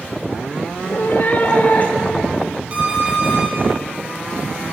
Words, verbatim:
(no speech)